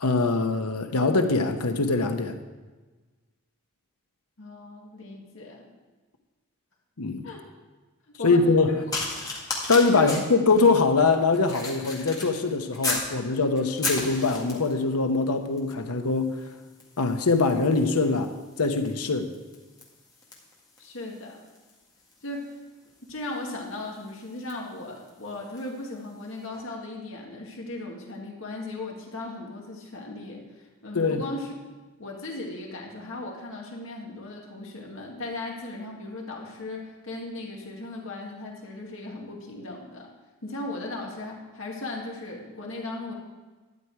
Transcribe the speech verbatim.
呃，聊的点可能就这两点。哦，理解。嗯，所以我说，当你把沟沟通好了、了解好了以后，你在做事的时候，我们叫做事倍功半，我们或者就是说磨刀不误砍柴工啊，先把人理顺了，再去理事。是的，就这让我想到了什么？实际上我，我特别不喜欢国内高校的一点呢，是这种权力关系。因为我提到了很多次权力，嗯，不光对，是我自己的一个感受，还有我看到身边很多的同学们，大家基本上，比如说导师跟那个学生的关系，它其实就是一个很不平等的。你像我的导师还还是算就是国内当中